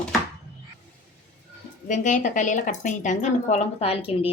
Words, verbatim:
வெங்காயம் தக்காளி எல்லாம் கட் பண்ணிட்டாங்க. அந்த குழம்பு தாளிக்க வேண்டியது.